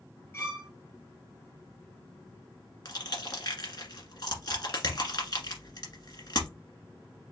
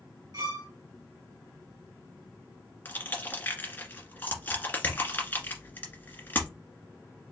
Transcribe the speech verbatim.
(no speech)